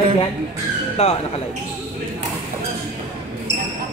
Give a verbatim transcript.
Yan. Ito, nakalive.